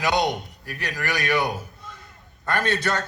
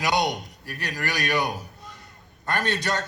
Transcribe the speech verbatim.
Old. You're getting really old. Army of Jar